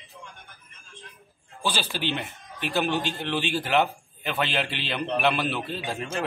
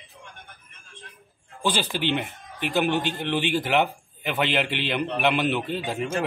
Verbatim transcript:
उस स्थिति में प्रीतम लोधी लोधी के खिलाफ एफ आई आर के लिए हम लामबंद होकर धरने पर